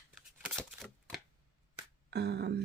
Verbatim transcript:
Um,